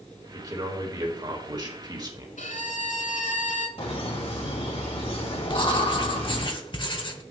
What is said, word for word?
It can only be accomplished piecemeal.